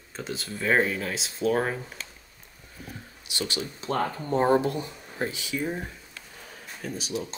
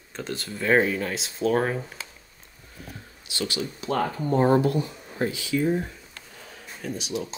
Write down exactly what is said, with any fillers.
Got this very nice flooring. This looks like black marble right here. And this little